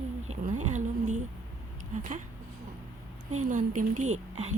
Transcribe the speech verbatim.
เห็นไหมอารมณ์ดีนะคะแน่นอนเต็มที่